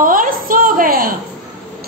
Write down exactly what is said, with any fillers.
और सो गया।